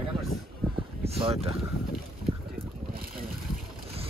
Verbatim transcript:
ছয়টা